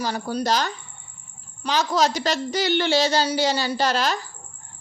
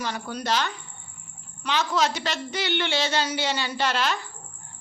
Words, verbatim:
మనకుందా? మాకు అతిపెద్ద ఇల్లు లేదండి అని అంటారా?